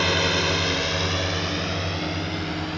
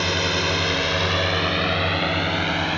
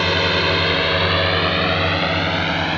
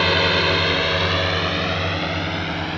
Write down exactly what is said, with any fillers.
(no speech)